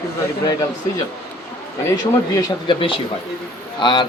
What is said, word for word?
Bridal season, এই সময় বিয়ে শাদীটা বেশি হয়। আর